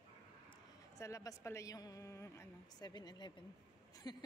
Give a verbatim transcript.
Sa labas pala yung ano, seven eleven.